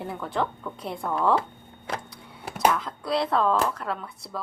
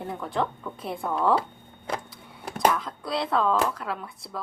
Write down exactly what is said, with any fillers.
되는 거죠. 이렇게 해서 자, 학교에서 그럼 같이 먹